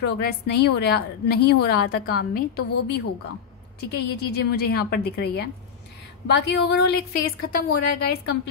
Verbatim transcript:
Progress नहीं हो रहा नहीं हो रहा था काम में, तो वो भी होगा। ठीक है, ये चीज़ें मुझे यहाँ पर दिख रही है। बाकी ओवरऑल एक फेज खत्म हो रहा है गाइस, कंप्लीट